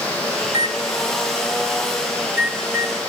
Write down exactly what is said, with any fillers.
(no speech)